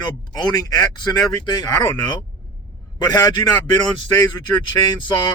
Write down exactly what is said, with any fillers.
know, owning X and everything. I don't know. But had you not been on stage with your chainsaw